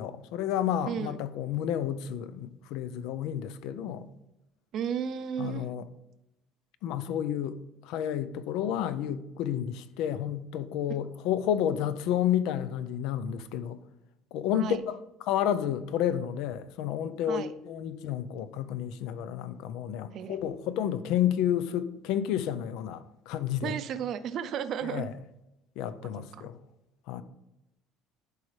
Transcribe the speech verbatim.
それがまあまたうん。こう胸を打つフレーズが多いんですけど、うあーん。のまあそういう速いところはゆっくりにして本当こうほ、ほぼ雑音みたいな感じになるんですけど、こう音程がはい。変わらず取れるので、その音程を一はい。音一音こう確認しながら、なんかもうね、ほぼへほとんど研究す研究者のような感じえ。ね、で、すごい。ええ、やってそっか。ますよ。はい。